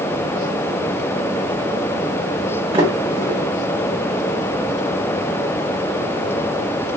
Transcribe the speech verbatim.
(no speech)